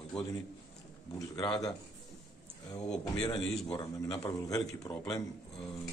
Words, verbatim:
godini budžet grada. Ovo pomjeranje izbora nam je napravilo veliki problem.